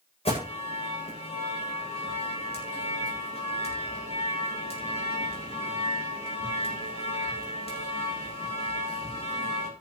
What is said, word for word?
(no speech)